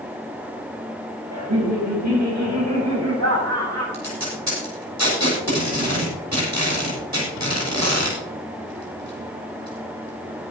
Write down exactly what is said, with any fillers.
(no speech)